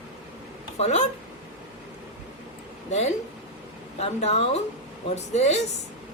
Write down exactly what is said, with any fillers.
Followed? Then come down. What's this?